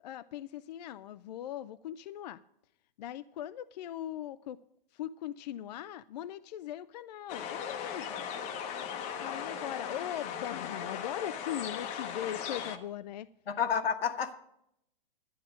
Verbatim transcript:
uh, pensei assim, não, eu vou, vou continuar. Daí, quando que eu, que eu fui continuar, monetizei o canal. Aí agora, oba, agora sim, monetizei, coisa boa, né?